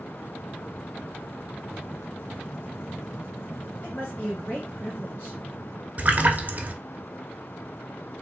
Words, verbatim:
It must be a great privilege.